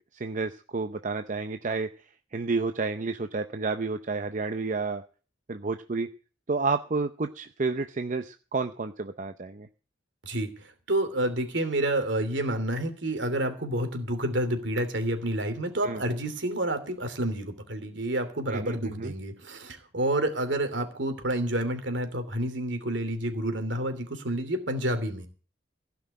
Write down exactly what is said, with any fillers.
Singers को बताना चाहेंगे, चाहे हिंदी हो, चाहे इंग्लिश हो, चाहे पंजाबी हो, चाहे हरियाणवी या फिर भोजपुरी, तो आप कुछ फ़ेवरेट सिंगर्स कौन-कौन से बताना चाहेंगे? जी, तो अ, देखिए मेरा अ, ये मानना है कि अगर आपको बहुत दुःख, दर्द, पीड़ा चाहिए अपनी लाइफ़ में तो आप हुँ। अरिजीत सिंह और आतिफ़ असलम जी को पकड़ लीजिए, ये आपको हुँ, बराबर हुँ, हुँ, दुःख हुँ। देंगे। और अगर आपको थोड़ा एन्जॉयमेंट करना है तो आप हनी सिंह जी को ले लीजिए, गुरु रंधावा जी को सुन लीजिए पंजाबी में।